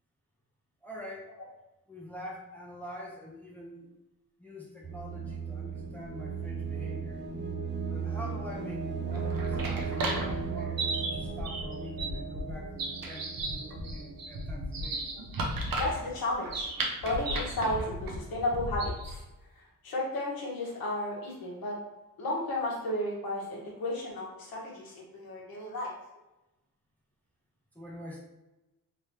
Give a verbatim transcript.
All right, we've laughed, analyzed, and even used technology to understand my fridge behavior. But how do I make it? How do I make it to stop for a week and then go back to ten to opening ten times a day? That's the challenge. Turning exercise into sustainable habits. Short-term changes are easy, but long-term mastery requires integration of strategies into your daily life. So where do I